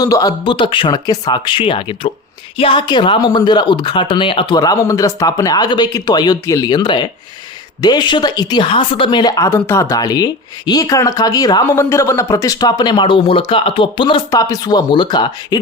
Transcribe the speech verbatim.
ಒಂದು ಅದ್ಭುತ ಕ್ಷಣಕ್ಕೆ ಸಾಕ್ಷಿಯಾಗಿದ್ರು. ಯಾಕೆ ರಾಮ ಮಂದಿರ ಉದ್ಘಾಟನೆ ಅಥವಾ ರಾಮ ಮಂದಿರ ಸ್ಥಾಪನೆ ಆಗಬೇಕಿತ್ತು ಅಯೋಧ್ಯೆಯಲ್ಲಿ ಅಂದರೆ, ದೇಶದ ಇತಿಹಾಸದ ಮೇಲೆ ಆದಂತಹ ದಾಳಿ, ಈ ಕಾರಣಕ್ಕಾಗಿ ರಾಮ ಮಂದಿರವನ್ನು ಪ್ರತಿಷ್ಠಾಪನೆ ಮಾಡುವ ಮೂಲಕ ಅಥವಾ ಪುನರ್ಸ್ಥಾಪಿಸುವ ಮೂಲಕ